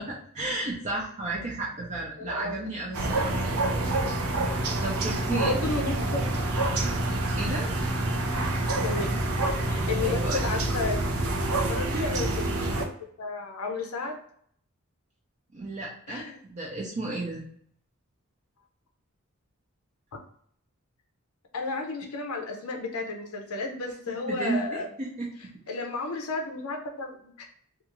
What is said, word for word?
صح، معاكِ حق فعلًا، لأ عجبني أوي الصراحة. طب شُفتِ برضه من ناحية تانية إيه ده؟ كمّلي. إنِّك أنتِ باقول عارفة مسرحية كوكب بتاع عمرو سعد؟ لأ، ده اسمه إيه ده؟ أنا عندي مشكلة مع الأسماء بتاعة المسلسلات، بس هو بجد؟ لمّا عمرو سعد مش عارفة كان